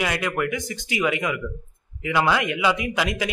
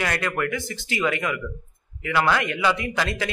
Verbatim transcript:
ஆயிட்டே போயிட்டு sixty வரைக்கும் இருக்கு. இது நம்ம எல்லாத்தையும் தனித்தனி